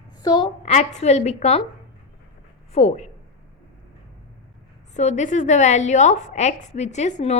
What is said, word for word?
So x will become four. So this is the value of x which is known.